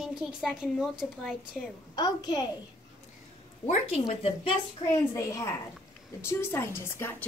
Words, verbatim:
pancakes that can multiply too. Okay. Working with the best crayons they had, the two scientists got to